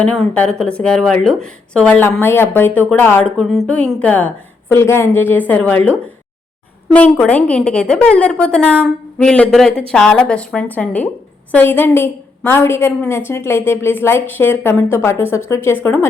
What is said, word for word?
ఉంటారు తులసి గారు వాళ్ళు. సో వాళ్ళ అమ్మాయి అబ్బాయితో కూడా ఆడుకుంటూ ఇంకా ఫుల్గా ఎంజాయ్ చేశారు వాళ్ళు. మేము కూడా ఇంక ఇంటికైతే బయలుదేరిపోతున్నాం. వీళ్ళిద్దరూ అయితే చాలా బెస్ట్ ఫ్రెండ్స్ అండి. సో ఇదండి మా వీడియో కనుక మీకు నచ్చినట్లయితే ప్లీజ్ లైక్, షేర్, కమెంట్తో పాటు సబ్స్క్రైబ్ చేసుకోవడం